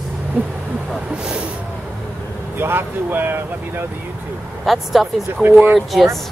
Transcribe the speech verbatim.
You'll have to uh, let me know the YouTube. That stuff is gorgeous.